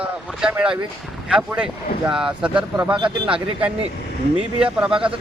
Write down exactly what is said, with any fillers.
ऊर्जा मिळावी. यापुढे सदर प्रभागातील नागरिकांनी मी बी या प्रभागाचं